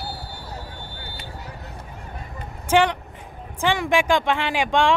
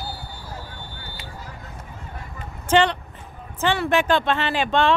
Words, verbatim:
Tell him, tell him back up behind that ball.